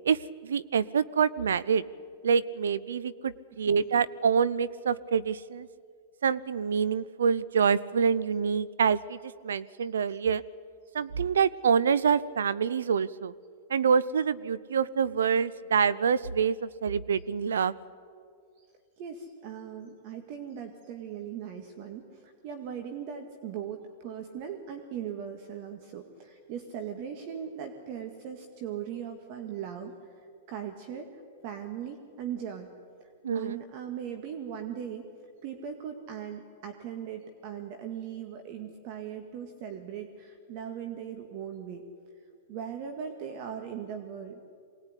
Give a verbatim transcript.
If we ever got married, like maybe we could create our own mix of traditions, something meaningful, joyful, and unique, as we just mentioned earlier, something that honors our families also, and also the beauty of the world's diverse ways of celebrating love. Yes, um, I think that's the really nice one. A wedding that's both personal and universal also. A celebration that tells a story of a love, culture, family, and joy. Hmm. And uh, maybe one day people could an- attend it and leave inspired to celebrate love in their own way, wherever they are in the world.